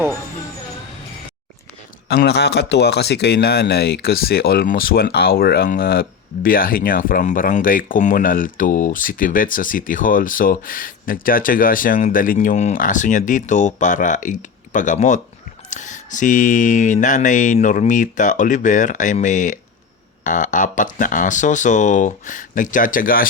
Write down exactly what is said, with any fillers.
Ang nakakatuwa kasi kay nanay, kasi almost one hour ang uh, biyahe niya from Barangay Comunal to City Vet sa City Hall. So nagtsatsaga siyang dalhin yung aso niya dito para ipagamot. Si Nanay Normita Oliver ay may uh, apat na aso. So nagtsatsaga